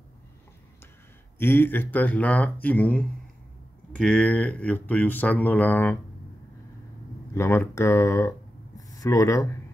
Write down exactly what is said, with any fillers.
Y esta es la I M U que yo estoy usando, la, la marca Flora.